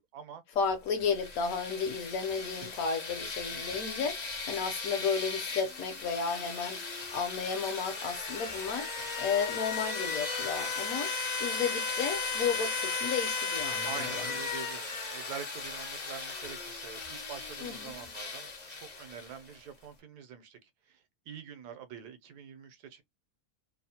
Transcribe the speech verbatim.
Ama Farklı gelip daha önce izlemediğin tarzda bir şey izleyince hani aslında böyle hissetmek veya hemen anlayamamak, aslında bunlar e, normal geliyor kulağa. Ama izledikçe bu bakış açın değişti bir aynen anlamda. öyle diyebilirim. Özellikle bir örnek vermek gerekirse ilk Hı başladığımız hı. zamanlarda çok önerilen bir Japon filmi izlemiştik. İyi Günler adıyla iki bin yirmi üçte